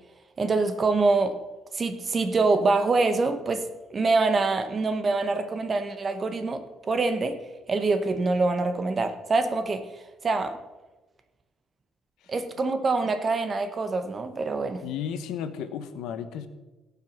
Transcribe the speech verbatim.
Entonces, como si, si yo bajo eso, pues me van a, no me van a recomendar en el algoritmo, por ende, el videoclip no lo van a recomendar. ¿Sabes? Como que, o sea, es como toda una cadena de cosas, ¿no? Pero bueno. Y sino que, uff, marica,